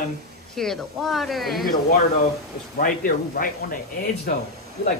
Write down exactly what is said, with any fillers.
Hear the water. You hear the water though. It's right there. We're right on the edge though. You're like